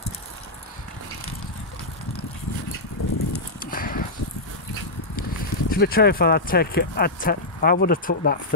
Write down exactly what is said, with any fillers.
To be truthful, I'd take it. I'd ta I would have took that.